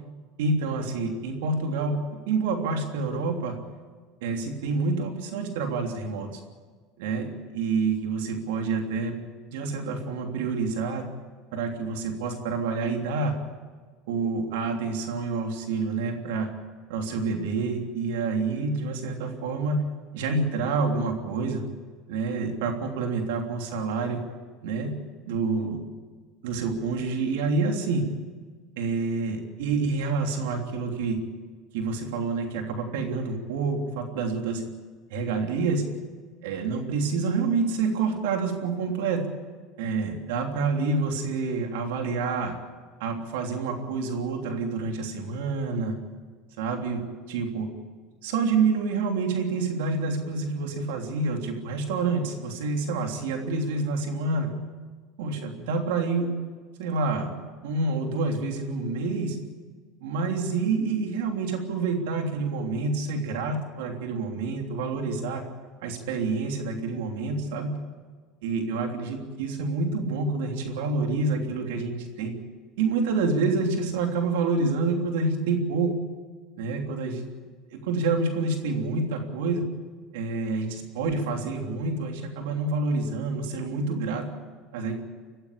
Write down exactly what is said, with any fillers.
Então, assim, em Portugal, em boa parte da Europa, eh, se tem muita opção de trabalhos remotos, né, e que você pode até, de uma certa forma, priorizar para que você possa trabalhar e dar o a atenção e o auxílio, né, pra para o seu bebê, e aí, de uma certa forma, já entrar alguma coisa, né, para complementar com o salário, né, do do seu cônjuge. E aí, assim, eh, e em relação àquilo que que você falou, né, que acaba pegando um pouco, o fato das outras regalias, eh, não precisam realmente ser cortadas por completo. Eh, dá para ali você avaliar a fazer uma coisa ou outra ali durante a semana, sabe, tipo, só diminuir realmente a intensidade das coisas que você fazia, tipo restaurantes, você, sei lá, se ia três vezes na semana, poxa, dá para ir, sei lá, uma ou duas vezes no mês, mas ir e realmente aproveitar aquele momento, ser grato por aquele momento, valorizar a experiência daquele momento, sabe. E eu acredito que isso é muito bom quando a gente valoriza aquilo que a gente tem. E muitas das vezes a gente só acaba valorizando quando a gente tem pouco, né, quando a gente quando geralmente quando a gente tem muita coisa, eh, a gente pode fazer muito, a gente acaba não valorizando, não sendo muito grato, mas aí